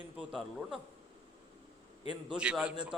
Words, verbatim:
इन पे उतार लो ना, इन दुष्ट राजनेता